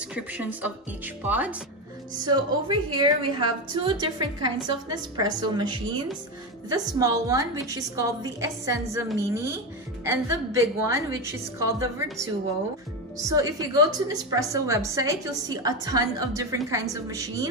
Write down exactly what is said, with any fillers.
descriptions of each pod. So over here we have two different kinds of Nespresso machines. The small one, which is called the Essenza Mini, and the big one, which is called the Vertuo. So if you go to Nespresso website, you'll see a ton of different kinds of machines.